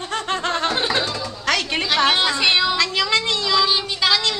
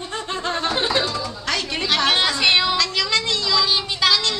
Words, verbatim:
Ay, ¿qué le pasa? 안녕하세요. 안녕하세요. 언니입니다.